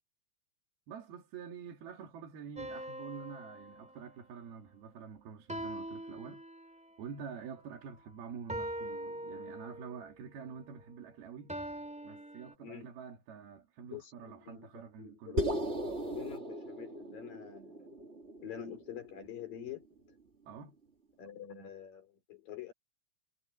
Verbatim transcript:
بس بس يعني في الاخر خالص يعني احب اقول ان انا يعني اكتر اكله فعلا انا بحبها فعلا مكرونه بشاميل زي ما قلت لك في الاول. وانت ايه اكتر اكله بتحبها عموما بقى في كله؟ يعني انا عارف لو كده كده انا وانت بنحب الاكل قوي، بس ايه اكتر اكله مم. بقى انت تحب بص، تختارها لو حد خيرك من كله؟ المكرونة البشاميل اللي أنا اللي أنا قلت لك عليها ديت. اه. آه، بالطريقة